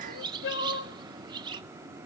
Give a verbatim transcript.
(no speech)